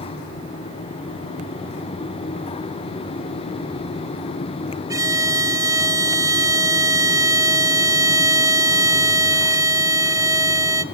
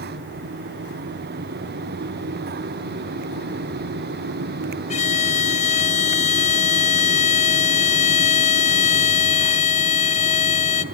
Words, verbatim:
(no speech)